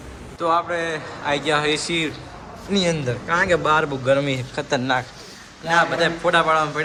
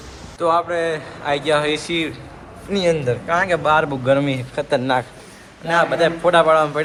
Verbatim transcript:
તો આપણે આવી ગયા એસી ની અંદર, કારણ કે બહાર બહુ ગરમી ખતરનાક, અને આ બધા ફોટા પાડવામાં